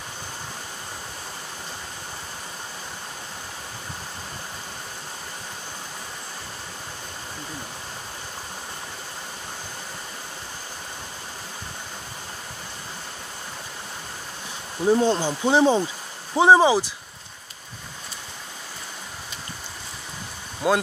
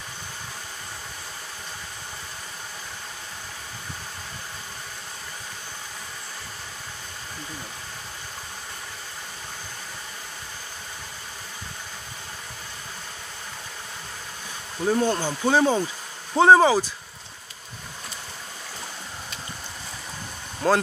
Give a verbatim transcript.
Pull him out, man. Pull him out. Pull him out.